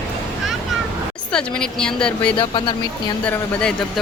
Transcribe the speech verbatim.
દસ જ મિનિટની અંદર ભાઈ દસ પંદર મિનિટની અંદર અમે બધા ધબધબ